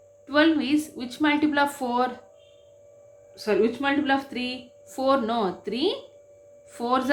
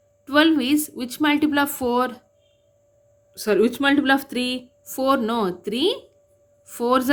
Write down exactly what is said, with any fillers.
twelve is which multiple of four? Sorry, which multiple of three? four, no. three, fours